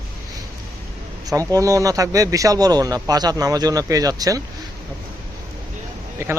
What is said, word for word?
সম্পূর্ণ ওড়না থাকবে, বিশাল বড় ওড়না, পাঁচ হাত নামাজি ওড়না পেয়ে যাচ্ছেন। এখানে